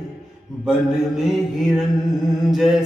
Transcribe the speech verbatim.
बन में हिरन जैसा